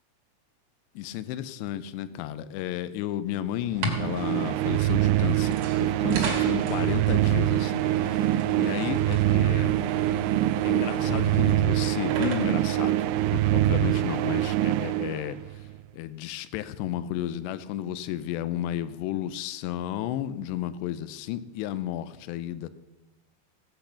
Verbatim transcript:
Isso é interessante, né, cara? É, eu, minha mãe, ela faleceu de câncer quando eu tinha quarenta dias. E aí, é, é engraçado quando você... É engraçado, obviamente não, mas é, é, é, desperta uma curiosidade quando você vê uma evolução de uma coisa assim e a morte, a ida